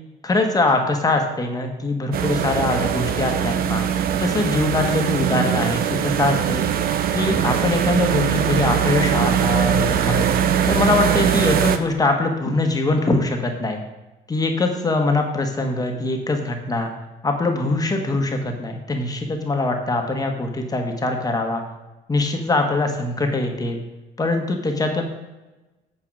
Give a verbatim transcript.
खरंच अ, कसं असतंय ना, की भरपूर साऱ्या गोष्टी असतात पहा. तसंच जीवनातलं ते उदाहरण आहे, की कसं असतंय, की आपण एखाद्या गोष्टीमध्ये अपयश आ अ, झालो, तर मला वाटतंय की एकच गोष्ट आपलं पूर्ण जीवन ठरू शकत नाही. ती एकच अ, म्हणा प्रसंग, ती एकच घटना आपलं भविष्य ठरू शकत नाही. तर निश्चितच मला वाटतं आपण या गोष्टीचा विचार करावा. निश्चितच आपल्याला संकटं येतील, परंतु त्याच्यातून